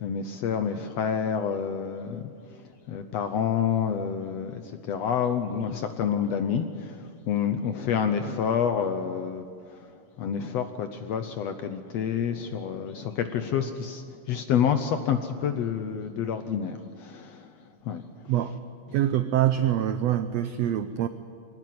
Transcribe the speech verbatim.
mes sœurs, mes frères, euh, euh, parents, euh, et cetera, ou un certain nombre d'amis, on, on fait un effort, euh, un effort, quoi, tu vois, sur la qualité, sur, euh, sur quelque chose qui, justement, sorte un petit peu de, de l'ordinaire. Ouais. Bon, quelque part, tu me rejoins un peu sur le point